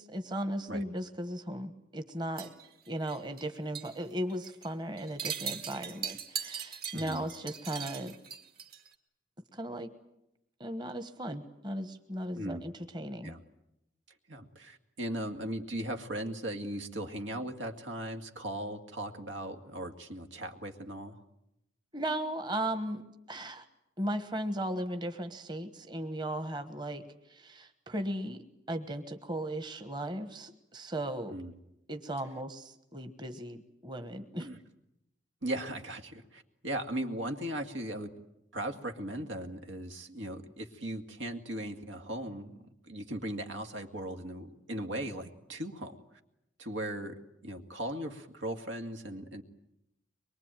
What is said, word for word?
It's honestly Right. just 'cause it's home. It's not, you know, a different envi it it was funner in a different environment. Now Mhm. it's just kinda it's kinda like, uh, not as fun, not as not as, uh, Mm. entertaining. Yeah. Yeah. And, um, I mean, do you have friends that you still hang out with at times, call, talk about, or ch you know, chat with and all? No, um, my friends all live in different states, and we all have, like, pretty identical-ish lives, so Mm. it's all mostly busy women. Yeah, I got you. Yeah, I mean, one thing actually I would perhaps recommend then is, you know, if you can't do anything at home, you can bring the outside world in a in a way, like, to home, to where, you know, calling your f girlfriends and and